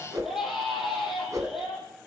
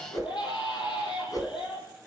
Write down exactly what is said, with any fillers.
(no speech)